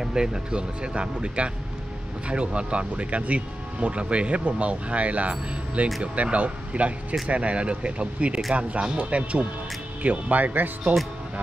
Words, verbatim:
em lên là thường là sẽ dán bộ đề can, nó thay đổi hoàn toàn bộ đề can zin. Một là về hết một màu, hai là lên kiểu tem đấu. Thì đây, chiếc xe này là được hệ thống quy đề can dán bộ tem chùm kiểu by Redstone.